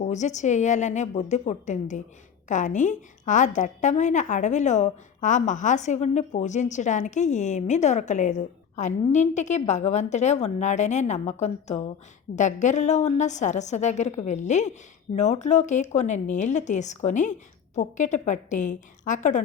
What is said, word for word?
పూజ చేయాలనే బుద్ధి పుట్టింది. కానీ ఆ దట్టమైన అడవిలో ఆ మహాశివుణ్ణి పూజించడానికి ఏమీ దొరకలేదు. అన్నింటికీ భగవంతుడే ఉన్నాడనే నమ్మకంతో దగ్గరలో ఉన్న సరస్సు దగ్గరకు వెళ్ళి నోట్లోకి కొన్ని నీళ్లు తీసుకొని పుక్కెట పట్టి అక్కడ